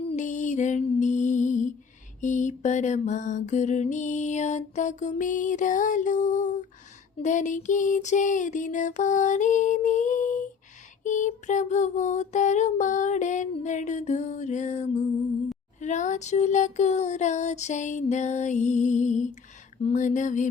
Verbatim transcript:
రండి ఈ పరమ గురుని అంతకు మీరాలు దనికి చేరిన వారిని ఈ ప్రభువు తరుమాడెన్నడు దూరము. రాజులకు రాజైన ఈ మనవి